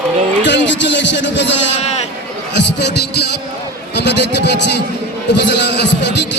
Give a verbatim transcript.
congratulation উপজেলা sporting club, আমরা দেখতে পাচ্ছি উপজেলা স্পোর্টিং